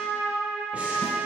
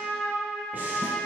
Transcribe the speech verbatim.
(no speech)